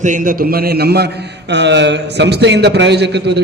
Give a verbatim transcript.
ತುಂಬಾನೇ ನಮ್ಮ ಸಂಸ್ಥೆಯಿಂದ ಪ್ರಾಯೋಜಕತ್ವದ